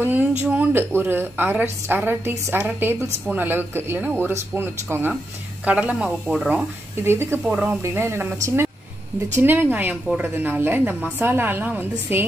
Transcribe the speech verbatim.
கொஞ்சோண்டு ஒரு அரை அரை டீ அரை டேபிள் ஸ்பூன் அளவுக்கு இல்லைன்னா ஒரு ஸ்பூன் வச்சுக்கோங்க கடலை மாவு போடுறோம். இது எதுக்கு போடுறோம் அப்படின்னா, இல்லை நம்ம சின்ன இந்த சின்ன வெங்காயம் போடுறதுனால இந்த மசாலாலாம் வந்து சே